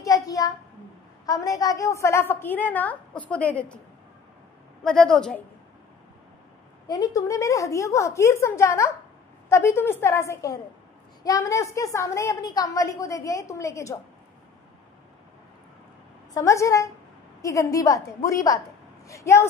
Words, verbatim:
क्या किया, हमने कहा कि वो फला फकीर है ना, उसको दे देती हूँ, मदद हो जाएगी। यानी तुमने मेरे हदिये को हकीर समझा ना, तभी तुम इस तरह से कह रहे हो। या हमने उसके सामने ही अपनी कामवाली को दे दिया, ये तुम लेके जाओ। समझ रहे हैं? ये गंदी बात है, बुरी बात है। या